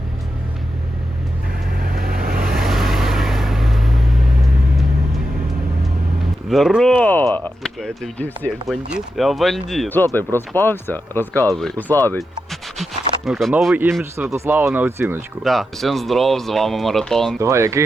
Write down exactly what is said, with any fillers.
Здорово! Слухай, ти вдівся як бандит? Я бандит. Що ти, проспався? Розказуй, усатий. Ну-ка, новий імідж Святослава на оціночку. Да. Всім здоров, з вами Маратон. Давай, який